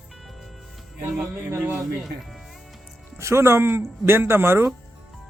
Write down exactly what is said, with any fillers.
શું નામ બેન તમારું?